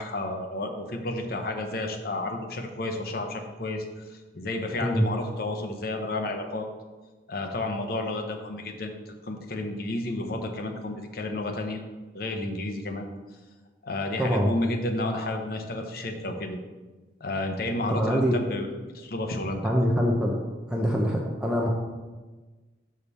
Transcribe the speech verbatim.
آه، لو لو في بروجكت او حاجه، ازاي أش- اعرضه بشكل كويس واشرحه بشكل كويس، ازاي يبقى في عندي مم. مهارات التواصل، ازاي اقدر اعمل علاقات. آه، طبعا موضوع اللغات ده مهم جدا، انت تكون بتتكلم انجليزي، ويفضل كمان تكون بتتكلم لغه تانية غير الانجليزي كمان. آه، دي حاجات طبعا. مهمه جدا لو انا حابب ان انا اشتغل في شركه وكده. آه، انت ايه طب المهارات انا اللي انت عندي ب- بتطلبها في شغلانتك؟ عندي حل حلو عندي حل حلو انا